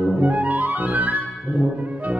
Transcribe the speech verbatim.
(no speech)